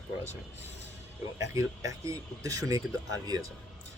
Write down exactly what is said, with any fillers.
পরাজয় এবং একই একই উদ্দেশ্য নিয়ে কিন্তু আগিয়ে যায়।